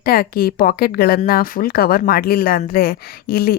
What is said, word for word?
ಹಾಕಿ ಪಾಕೆಟ್ಗಳನ್ನು full cover ಮಾಡಲಿಲ್ಲ ಅಂದರೆ ಇಲ್ಲಿ